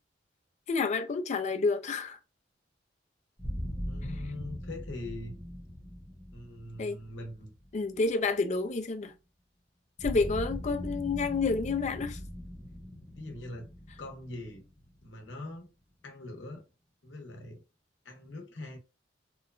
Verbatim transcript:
Thế nào bạn cũng trả lời được. Ừm, thế thì Đây, ừm, mình ừ, thế thì bạn thử đố mình xem nào. Xem mình có có nhanh được như bạn không? ví dụ như là con gì mà nó ăn lửa với lại ăn nước than.